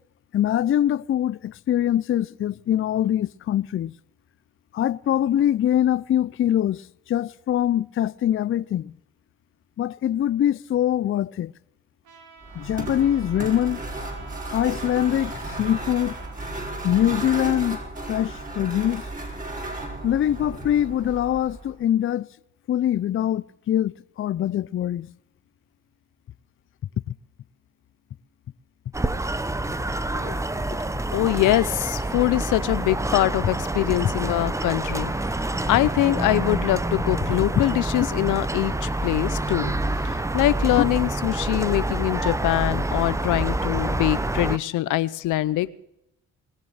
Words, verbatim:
Imagine the food experiences is in all these countries. I'd probably gain a few kilos just from testing everything, but it would be so worth it. Japanese ramen, Icelandic seafood, New Zealand fresh produce. Living for free would allow us to indulge fully without guilt or budget worries. Oh, yes, food is such a big part of experiencing a country. I think I would love to cook local dishes in a each place too. Like learning sushi making in Japan or trying to bake traditional Icelandic.